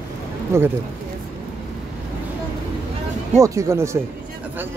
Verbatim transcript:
Look at it. What are you going to say?